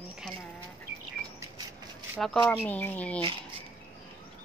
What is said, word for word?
นี่คะน้าแล้วก็มี